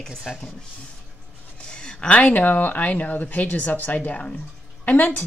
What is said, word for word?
Take a second. I know, I know, the page is upside down. I meant to